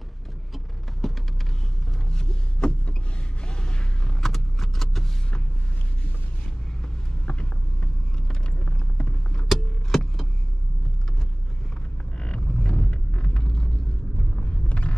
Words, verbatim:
(no speech)